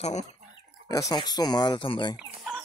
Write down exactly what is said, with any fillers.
Então, já são acostumados também.